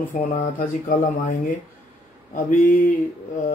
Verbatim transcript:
Phone आया था जी कल हम आएंगे। अभी